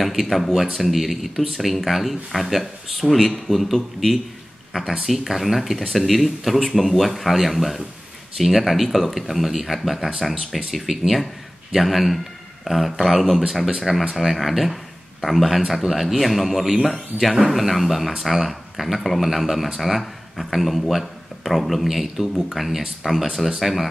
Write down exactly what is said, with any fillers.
yang kita buat sendiri itu seringkali agak sulit untuk diatasi karena kita sendiri terus membuat hal yang baru. Sehingga tadi kalau kita melihat batasan spesifiknya, jangan uh, terlalu membesar-besarkan masalah yang ada. Tambahan satu lagi yang nomor lima, jangan menambah masalah. Karena kalau menambah masalah akan membuat problemnya itu bukannya tambah selesai malah